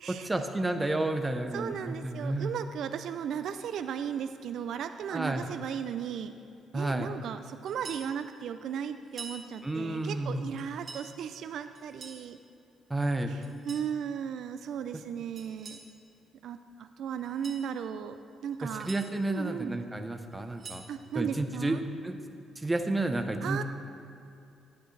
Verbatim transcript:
こっちは好きなんだよみたいな。うんそうなんですよ。うまく私も流せればいいんですけど、笑って、まあ、はい。流せばいいのに、え、はい。なんかそこまで言わなくてよくないって思っちゃっうーて、結構イん。ラーっとしてしまったり、はい。うーん、そうですね。ああとは何だろう、なんシリアかスめなのでうんうん。何かありますか？なんか、あ、今日何ですか？いちにちじゅうん、シリアスめななんかいちにちあ